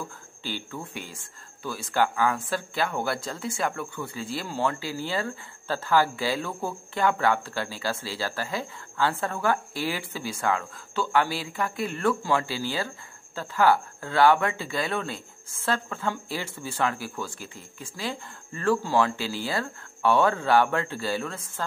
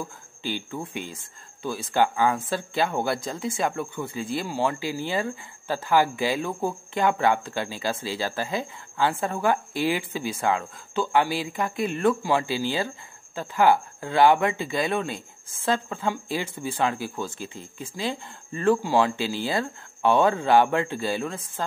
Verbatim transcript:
T to face. तो इसका answer क्या होगा, जल्दी से आप लोग सोच लीजिए। मॉन्टेनियर तथा गैलो को क्या प्राप्त करने का श्रेय जाता है, आंसर होगा एड्स विषाणु। तो अमेरिका के लुक मॉन्टेनियर तथा रॉबर्ट गैलो ने सर्वप्रथम एड्स विषाणु की खोज की थी। किसने, लुक मॉन्टेनियर और रॉबर्ट गैलो ने